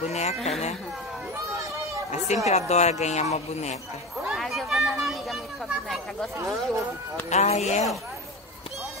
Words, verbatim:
Boneca, né? Ela sempre adora ganhar uma boneca. A Giovana não liga muito pra boneca, gosta de jogo. Ah, é?